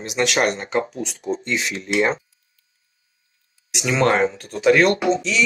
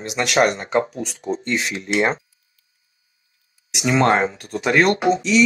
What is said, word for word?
изначально капустку и филе. Снимаем вот эту тарелку и